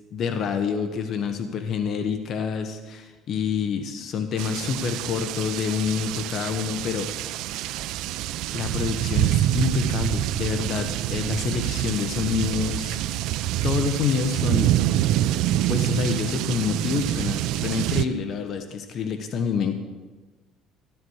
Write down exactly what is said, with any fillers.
de radio que suenan súper genéricas y son temas súper cortos de un minuto cada uno, pero la producción es impecable, de verdad, la selección de sonidos, todos los sonidos son puestos ahí desde con motivo y suena, suena increíble. La verdad es que Skrillex también me